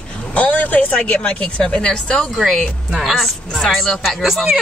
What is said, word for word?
Only place I get my cakes from, and they're so great. Nice. nice. Sorry, little fat girl.